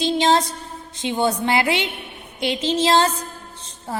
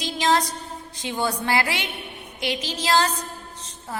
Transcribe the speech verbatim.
sixteen years she was married, eighteen years uh,